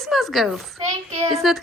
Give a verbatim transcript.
Christmas, girls. Thank you. It's not